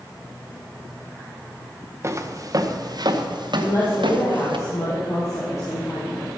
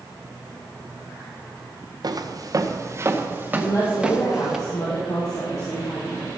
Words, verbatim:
In less than four hours, Mother called Sutter's new honey.